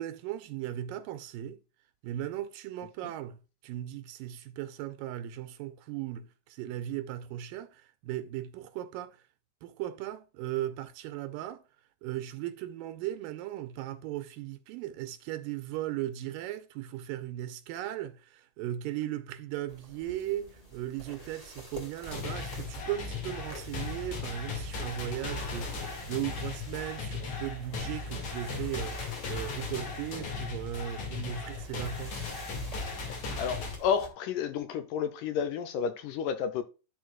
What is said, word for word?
Honnêtement, je n'y avais pas pensé, mais maintenant que tu m'en parles, tu me dis que c'est super sympa, les gens sont cool, que c'est, la vie est pas trop chère, mais, mais pourquoi pas, pourquoi pas euh, partir là-bas? Euh, je voulais te demander maintenant, par rapport aux Philippines, est-ce qu'il y a des vols directs où il faut faire une escale? Euh, quel est le prix d'un billet? Euh, les hôtels, c'est combien là-bas? Est-ce que tu peux un petit peu me renseigner? Par exemple, si je fais un voyage de deux ou trois semaines, sur un peu le budget que je devrais euh, euh, récolter pour, euh, pour m'offrir ces vacances? Alors, hors prix, donc le- pour le prix d'avion, ça va toujours être à peu.